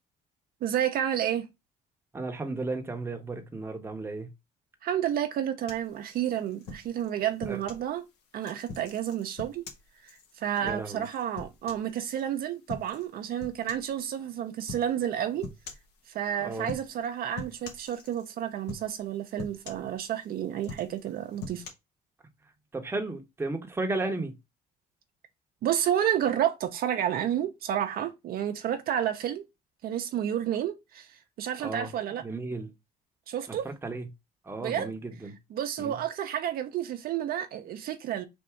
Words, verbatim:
ازيك عامل ايه؟ انا الحمد لله. انت عامله ايه؟ اخبارك النهارده عامله ايه؟ الحمد لله كله تمام. اخيرا اخيرا بجد أه، النهارده انا اخدت اجازه من الشغل. يا لهوي. فبصراحه اه مكسله انزل طبعا عشان كان عندي شغل الصبح، فمكسله انزل قوي. ف... اه، فعايزه بصراحه اعمل شويه فشار كده، اتفرج على مسلسل ولا فيلم، فرشح لي اي حاجه كده لطيفه. طب حلو، انت ممكن تتفرج على انمي. بص، هو انا جربت اتفرج على انمي بصراحه، يعني اتفرجت على فيلم كان اسمه يور نيم. مش عارفه انت عارفه اه، ولا لا؟ جميل. انا شفته؟ اتفرجت عليه. اه، بجد. جميل جدا. بص، هو مم. اكتر حاجه عجبتني في الفيلم ده الفكره